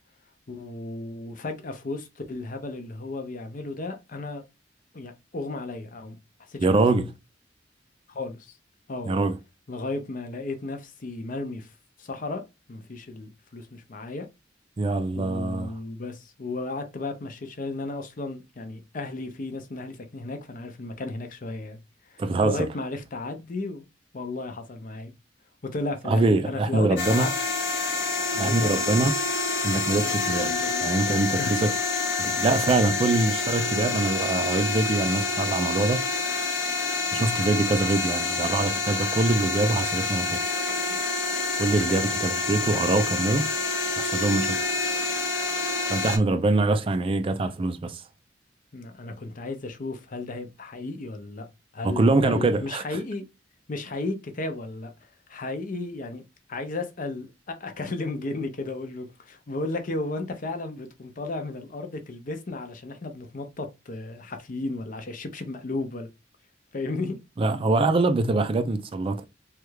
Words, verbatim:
وفجأة في وسط الهبل اللي هو بيعمله ده انا يعني اغمى عليا او ما يا حسيتش بنفسي راجل. خالص. اه يا والله. راجل. لغاية ما لقيت نفسي مرمي في صحراء، مفيش الفلوس مش معايا. يا الله. وبس، وقعدت بقى اتمشيت شوية، ان انا اصلا يعني اهلي، في ناس من اهلي ساكنين هناك، فانا عارف المكان هناك شوية يعني. انت لغاية ما بتهزر. عرفت اعدي و... والله حصل معايا. وطلع في الاخر صاحبي انا في احمد الاول. ربنا. احمد ربنا انك ما جبتش كلاب. يعني انت انت فلوسك. لا فعلا كل اللي اشترى كتاب انا قريت فيديو عن الناس بتطلع على الموضوع ده. شفت فيديو كذا فيديو يعني بيطلع على الكتاب ده كل اللي جابه حصلت له مشاكل. كل اللي جاب الكتاب في بيته وقراه وكمله حصل لهم مشاكل. فانت احمد ربنا انك اصلا يعني ايه جت على الفلوس بس. انا كنت عايز اشوف هل ده هيبقى حقيقي ولا لا، ما هل كلهم كانوا هل كده. مش حقيقي. مش حقيقي الكتاب ولا لا. حقيقي يعني. عايز اسال، أ- اكلم جني كده اقول له، بقول لك ايه، هو انت فعلا بتقوم طالع من الارض تلبسنا علشان احنا بنتنطط آه، حافيين، ولا عشان الشبشب مقلوب، ولا فاهمني؟ لا هو الاغلب بتبقى حاجات متسلطه.